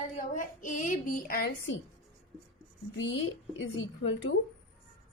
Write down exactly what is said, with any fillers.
दिया हुआ है A B and C, B is equal to